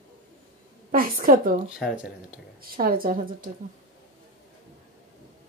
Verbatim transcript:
Price কত? সাড়ে চার হাজার টাকা। সাড়ে চার হাজার টাকা।